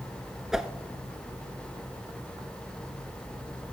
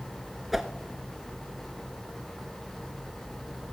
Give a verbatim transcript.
(no speech)